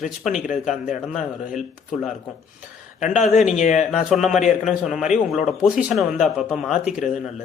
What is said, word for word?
Stretch பண்ணிக்கிறதுக்கு அந்த இடம் தான் ஒரு ஹெல்ப்ஃபுல்லாக இருக்கும். ரெண்டாவது, நீங்கள் நான் சொன்ன மாதிரி ஏற்கனவே சொன்ன மாதிரி உங்களோட பொசிஷனை வந்து அப்பப்போ மாற்றிக்கிறது நல்லது.